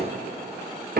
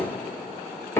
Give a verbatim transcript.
(no speech)